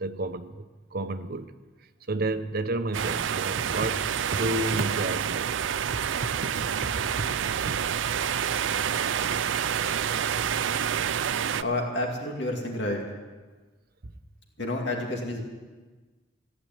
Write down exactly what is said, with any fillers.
the common common good. So that that are my points. You know, what do you need to add more? Uh, absolutely, you are saying right. You know, education is